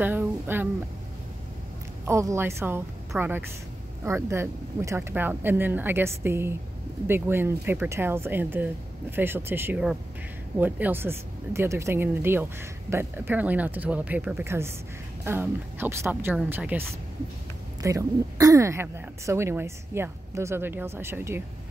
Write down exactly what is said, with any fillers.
So um, all the Lysol products are, that we talked about, and then I guess the Big Win paper towels and the facial tissue, or what else is the other thing in the deal, but apparently not the toilet paper, because um, help stop germs, I guess they don't have that. So anyways, yeah, those other deals I showed you.